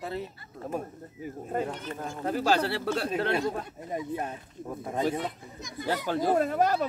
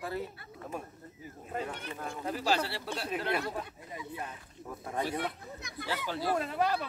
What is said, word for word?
Tari, lamang. Tapi bahasanya begak, darah ibu pak. Oh, tarai lah. Ya, spal juga.